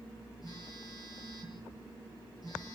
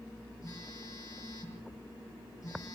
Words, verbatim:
(no speech)